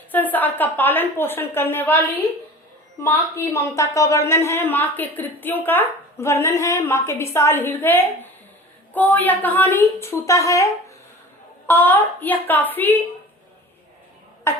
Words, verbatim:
संसार का पालन पोषण करने वाली माँ की ममता का वर्णन है, माँ के कृत्यों का वर्णन है, माँ के विशाल हृदय को यह कहानी छूता है और यह काफी